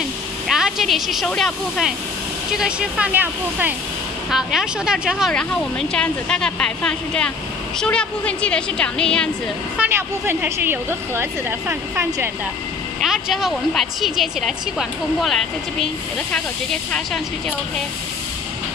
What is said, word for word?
然后这里是收料部分，这个是放料部分。好，然后收到之后，然后我们这样子大概摆放是这样。收料部分记得是长那样子，放料部分它是有个盒子的，放放卷的。然后之后我们把气接起来，气管通过来，在这边有个插口直接插上去就 OK。